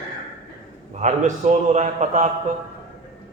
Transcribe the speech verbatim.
घर में शोर हो रहा है, पता आपको?